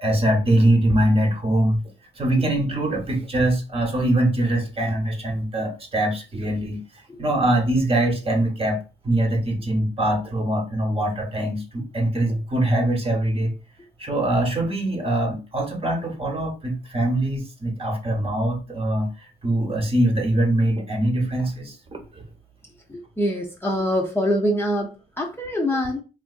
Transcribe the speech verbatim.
as a daily reminder at home. So we can include uh, pictures, uh, so even children can understand the steps clearly. You know, uh, these guides can be kept near the kitchen, bathroom, or you know water tanks to encourage good habits every day. So uh, should we uh, also plan to follow up with families like after mouth uh, to uh, see if the event made any differences? Yes, uh, following up after a month